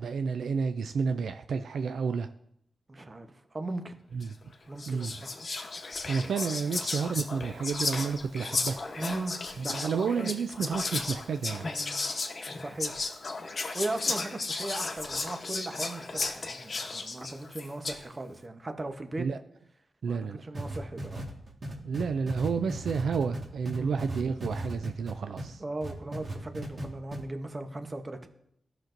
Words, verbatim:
بقينا لقينا جسمنا بيحتاج حاجة أولى. مش عارف اه ممكن ممكن أنا فعلا نفسي هربت من الحاجات دي رغم إني كنت بحبها. بقى أنا بقول إن جسمي خلاص مش محتاجها يعني. وهي اصلا حاجه صحيه احسن انها في كل الاحوال مش صحي. ما اعتقدش ان هو صحي خالص يعني حتى لو في البيت. لا لا لا مش ان هو صحي بقى. لا لا لا هو بس هوا ان الواحد يقوى حاجه زي كده وخلاص. اه وكنا نقعد فاكر انه كنا نقعد نجيب مثلا خمسة وثلاثين